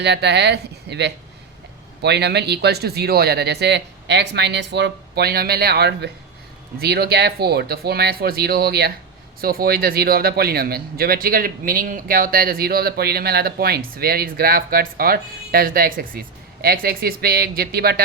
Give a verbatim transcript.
जाता है polynomial equals to zero हो जाता है। जैसे एक्स माइनस फोर पॉलिनोमियल है और ज़ीरो क्या है फोर, तो फोर माइनस फोर ज़ीरो हो गया। So four is the zero of the polynomial. Geometrical meaning क्या होता है? The zero of the polynomial are the points where it's graph cuts और touch the x axis. X axis पे एक जितनी बार